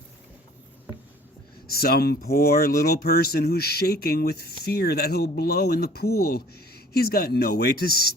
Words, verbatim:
Some poor little person who's shaking with fear that he'll blow in the pool. He's got no way to stay.